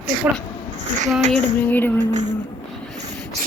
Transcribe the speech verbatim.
போடா இப்போ ஈடு ஈடு